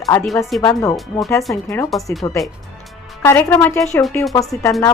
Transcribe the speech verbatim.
आदिवासी बांधव मोठ्या संख्येने उपस्थित होते। कार्यक्रमाच्या शेवटी उपस्थितांना